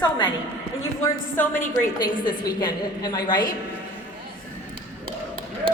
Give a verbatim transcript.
So many. And you've learned so many great things this weekend. Am I right?